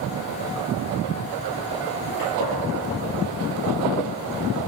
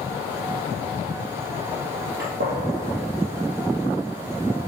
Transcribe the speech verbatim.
(no speech)